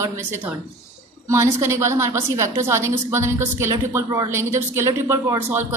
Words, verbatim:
Third में से third minus करने के बाद हमारे पास ये वेक्टर्स आ जाएंगे। उसके बाद हम इनका स्केलर ट्रिपल प्रोडक्ट लेंगे। जब स्केलर ट्रिपल प्रोडक्ट सॉल्व